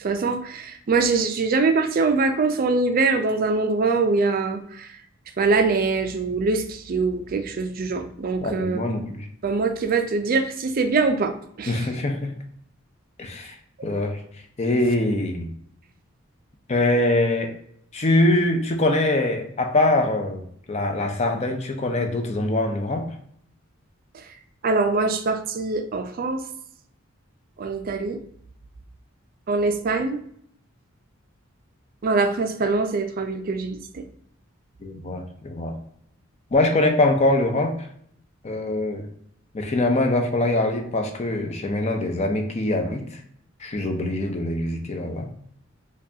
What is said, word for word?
toute façon, moi, je je suis jamais partie en vacances en hiver dans un endroit où il y a, je sais pas, la neige ou le ski ou quelque chose du genre. Donc, Ah ben euh, moi non plus. pas moi qui va te dire si c'est bien ou pas. Ouais. Et euh, tu, tu connais, à part euh, la, la Sardaigne, tu connais d'autres endroits en Europe? Alors, moi, je suis partie en France, en Italie, en Espagne. Voilà, principalement, c'est les trois villes que j'ai visitées. Je vois, je vois. Moi, je connais pas encore l'Europe, euh, mais finalement, il va falloir y aller parce que j'ai maintenant des amis qui y habitent. Je suis obligé de les visiter là-bas.